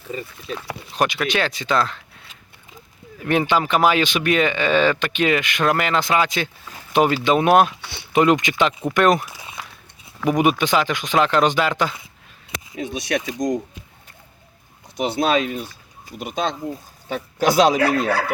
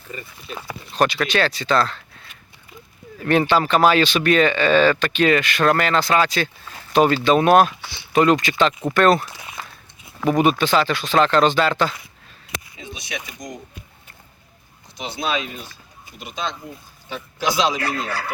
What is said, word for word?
Хоче качеться, так. Він там має собі е, такі шрами на сраці, то віддавно, то Любчик так купив, бо будуть писати, що срака роздерта. Він з Лощети був, хто знає, він у дротах був, так казали мені.